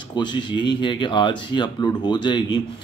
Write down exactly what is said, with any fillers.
कोशिश यही है कि आज ही अपलोड हो जाएगी।